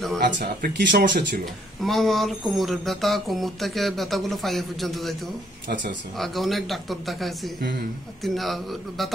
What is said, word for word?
আচ্ছা, আপনার কি সমস্যা ছিল? আমার কোমরের ব্যথা, কোমর থেকে ব্যথাগুলো পায়ে পর্যন্ত যাইতো। আচ্ছা আচ্ছা, আগে অনেক ডাক্তার দেখাইছি, ব্যথা